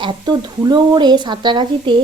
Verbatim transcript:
এত ধুলো ওড়ে সাঁতরাগাছিতে